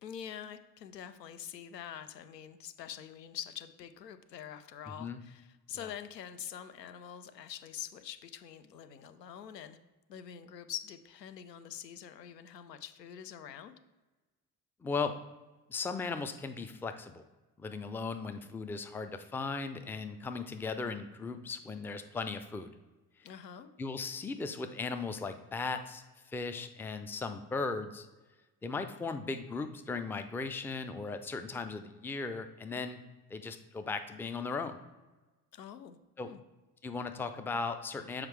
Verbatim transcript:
Yeah, I can definitely see that. I mean, especially when you're in such a big group there after all. Hmm. So Yeah. then can some animals actually switch between living alone and living in groups depending on the season or even how much food is around? Well, some animals can be flexible, living alone when food is hard to find and coming together in groups when there's plenty of food. Uh-huh. You will see this with animals like bats, fish, and some birds. They might form big groups during migration or at certain times of the year, and then they just go back to being on their own. Oh. So, Hmm. do you want to talk about certain animals?